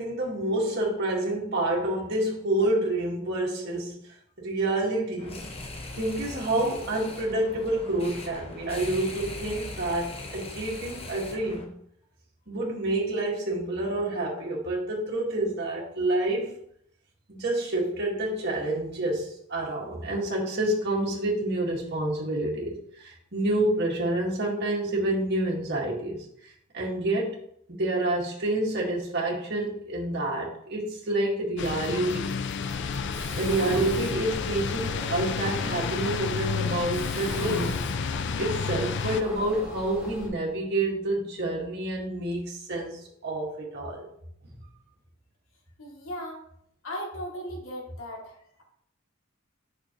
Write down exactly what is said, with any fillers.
think the most surprising part of this whole dream versus reality thing is how unpredictable growth can be. I used to think that achieving a dream would make life simpler or happier, but the truth is that life just shifted the challenges around, and success comes with new responsibilities, new pressure, and sometimes even new anxieties. And yet, there are strange satisfaction in that. It's like reality. Reality is teaching us that happiness isn't about the thing itself, but about how we navigate the journey and make sense of it all. Yeah, I totally get that.